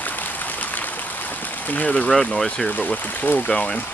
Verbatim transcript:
You can hear the road noise here, but with the pool going,